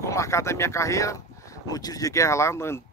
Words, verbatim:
ficou marcado na minha carreira no tiro de guerra lá no